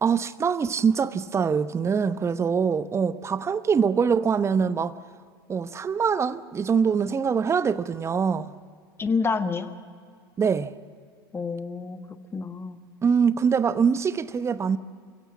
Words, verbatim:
아, 식당이 진짜 비싸요, 여기는. 그래서, 어, 밥 한 끼 먹으려고 하면은 막, 어, 삼만 원? 이 정도는 생각을 해야 되거든요. 인당이요? 네. 오, 그렇구나. 음, 근데 막 음식이 되게 많,